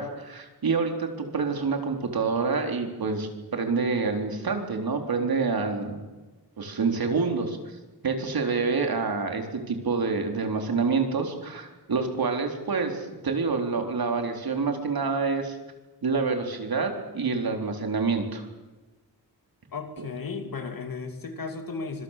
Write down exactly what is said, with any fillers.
Y ahorita tú prendes una computadora y pues prende al instante, ¿no? Prende al, pues, en segundos. Esto se debe a este tipo de, de almacenamientos, los cuales, pues, te digo, lo- la variación más que nada es la velocidad y el almacenamiento. Ok, bueno, en este caso tú me dices,